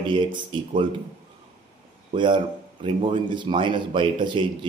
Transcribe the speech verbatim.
dx equal to, we are removing this minus by interchanging